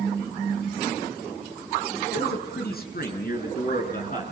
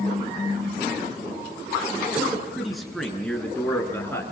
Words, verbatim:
There's a pretty spring near the door of the hut.